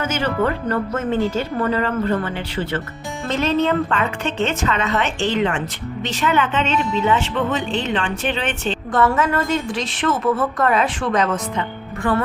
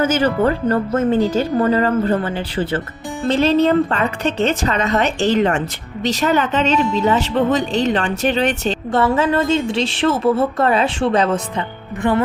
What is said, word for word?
নদীর উপর নব্বই মিনিটের মনোরম ভ্রমণের সুযোগ। মিলেনিয়াম পার্ক থেকে ছাড়া হয় এই লঞ্চ। বিশাল আকারের বিলাসবহুল এই লঞ্চে রয়েছে গঙ্গা নদীর দৃশ্য উপভোগ করার সুব্যবস্থা। ভ্রমণ